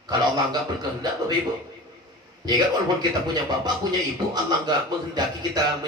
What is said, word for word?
Kalau Allah nggak berkehendak, Bapak Ibu, ya kan, walaupun kita punya bapak, punya ibu, Allah nggak menghendaki kita